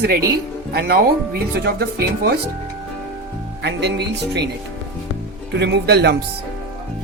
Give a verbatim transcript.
ready, and now we'll switch off the flame first and then we'll strain it to remove the lumps.